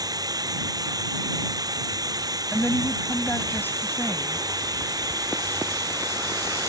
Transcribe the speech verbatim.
And then he would come back just the same.